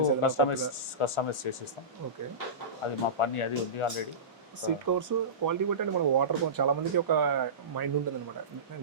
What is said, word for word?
Customise customise చేసిస్తాం. Okay, అది మా పని అది ఉంది ఆల్రెడీ. సీట్ కవర్స్ క్వాలిటీ బట్టి అంటే మన వాటర్ చాలా మందికి ఒక మైండ్ ఉంటుంది అనమాట.